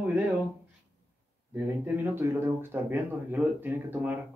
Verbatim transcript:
video de veinte minutos y lo tengo que estar viendo y luego tiene que tomar